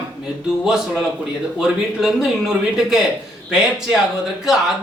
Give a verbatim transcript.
மெதுவா சுழலக்கூடியது. ஒரு வீட்டிலிருந்து இன்னொரு வீட்டுக்கு பெயர்ச்சி ஆகுவதற்கு